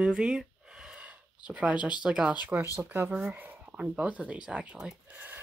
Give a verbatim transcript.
movie. Surprised I still got a square slipcover on both of these, actually.